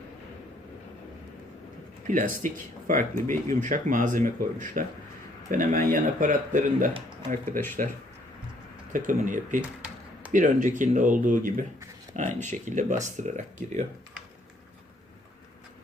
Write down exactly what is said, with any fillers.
Plastik farklı bir yumuşak malzeme koymuşlar. Ben hemen yan aparatlarında arkadaşlar takımını yapayım. Bir öncekinde olduğu gibi aynı şekilde bastırarak giriyor.